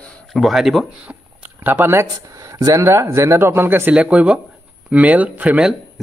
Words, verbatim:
বহাই দিব তাপা নেক্সট জেন্ডাৰ জেন্ডাৰটো আপোনালোকে সিলেক্ট কৰিব মেল ফিমেল